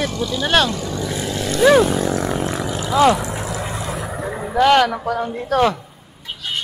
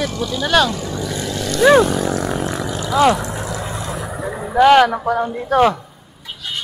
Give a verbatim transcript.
Buti na lang. Woo! Oh, ganda ng panahon dito.